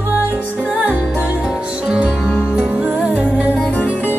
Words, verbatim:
(no speech)